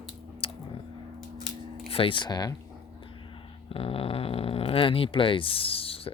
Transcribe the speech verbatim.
face hair, uh, and he plays